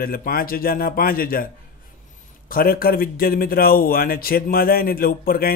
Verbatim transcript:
એટલે પાંચ હજારના પાંચ હજાર. ખરેખર વિદ્યાર્થી મિત્ર આવું અને છેદમાં જાય ને એટલે ઉપર કાંઈ